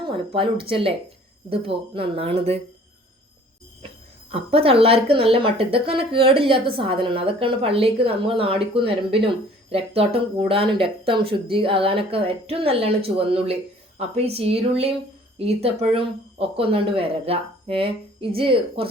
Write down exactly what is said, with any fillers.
മുലപ്പാൽ കുടിച്ചല്ലേ, ഇതിപ്പോൾ നന്നാണിത്. അപ്പം തള്ളാർക്ക് നല്ല മട്ട, ഇതൊക്കെയാണ് കേടില്ലാത്ത സാധനമാണ്. അതൊക്കെയാണ് പള്ളിക്ക് നമ്മൾ നാടിക്കും നരമ്പിനും രക്തോട്ടം കൂടാനും രക്തം ശുദ്ധി ആകാനൊക്കെ ഏറ്റവും നല്ലതാണ് ചുവന്നുള്ളി. അപ്പോൾ ഈ ചീരുള്ളിയും ഈത്തപ്പഴവും ഒക്കെ ഒന്നാണ്ട് വിരക. ഏഹ് ഇത് കുറച്ച്